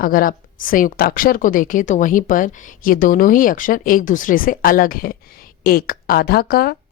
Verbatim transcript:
अगर आप संयुक्ताक्षर को देखें तो वहीं पर ये दोनों ही अक्षर एक दूसरे से अलग हैं, एक आधा का